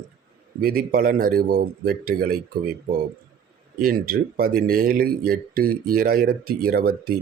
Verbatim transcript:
விதிப்பலன் அறிவோம், வெற்றிகளை குவிப்போம். இன்று பதினேழு எட்டு இரண்டாயிரத்தி இருபத்தி